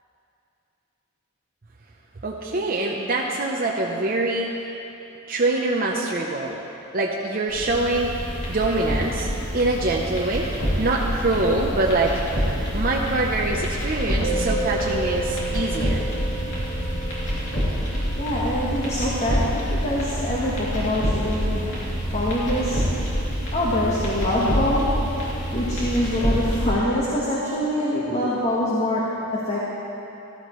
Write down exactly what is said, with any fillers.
Okay, and that sounds like a very trainer mastery ball. Like you're showing dominance in a gentle way, not cruel, but like my partner is experienced, so catching is easier. Yeah, and I think it's so bad because I ever think about really following this. Oh, there's the love ball, which is one of the funnest conceptually. Love ball is more effective